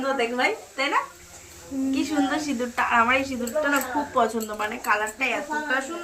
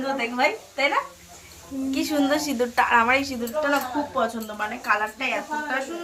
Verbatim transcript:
দেখ ভাই, তাই না? কি সুন্দর সিঁদুরটা। আমার এই সিঁদুরটা না খুব পছন্দ, মানে কালারটা এতটা সুন্দর।